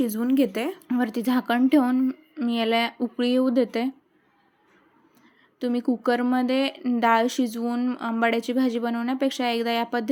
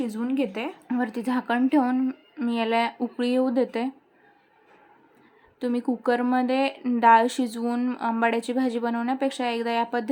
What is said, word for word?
शिजवून घेते. वरती झाकण ठेवून मी याला उकळी येऊ देते. तुम्ही कुकरमध्ये डाळ शिजवून आंबाड्याची भाजी बनवण्यापेक्षा एकदा या पद्धती